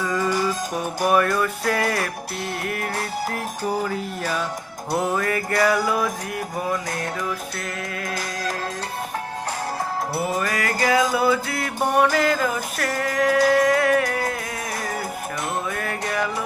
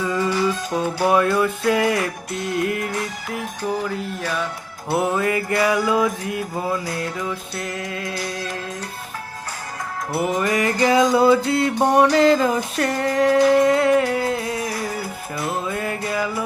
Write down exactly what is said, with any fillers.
অল্প বয়সে প্রীতি করিয়া হয়ে গেল জীবনের শেষ, হয়ে গেল জীবনের শেষ, হয়ে গেল